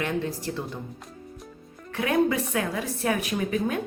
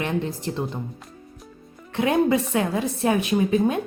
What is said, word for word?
бренду інституту. Крем-бестселер з сяючими пігментами